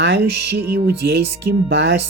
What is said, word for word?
иудейским басням